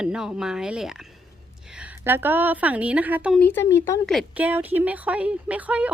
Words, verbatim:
หน่อไม้เลยอะแล้วก็ฝั่งนี้นะคะตรงนี้จะมีต้นเกล็ดแก้วที่ไม่ค่อยไม่ค่อย